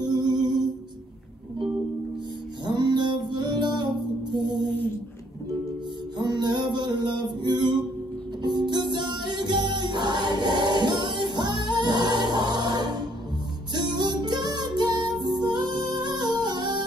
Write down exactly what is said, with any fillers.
I'll never love again. I'll never love you. 'Cause I gave, I gave my heart, my heart to a God.